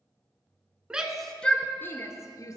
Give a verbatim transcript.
Mister Penis, you